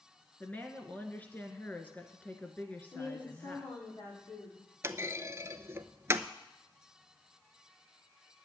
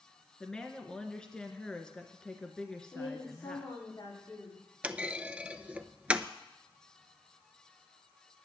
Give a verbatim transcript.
The man that will understand her has got to take a bigger size in half.